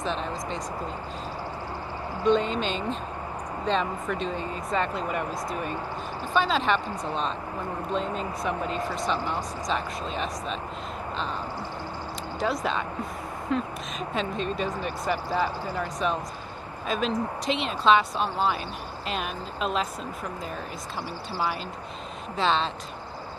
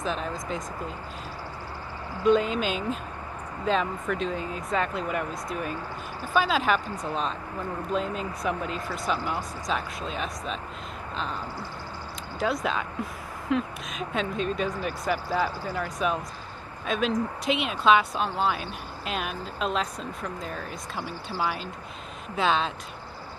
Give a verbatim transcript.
that I was basically blaming them for doing exactly what I was doing. I find that happens a lot when we're blaming somebody for something else. It's actually us that um, does that and maybe doesn't accept that within ourselves. I've been taking a class online, and a lesson from there is coming to mind that